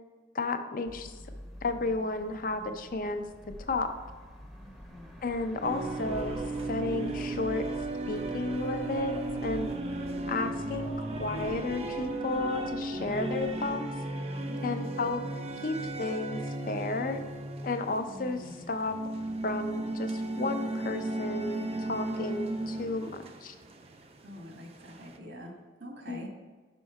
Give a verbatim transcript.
that makes everyone have a chance to talk. And also setting short speaking limits and asking quieter people to share their thoughts can help keep things fair and also stop from just one person talking too much. Oh, I like that idea. Okay.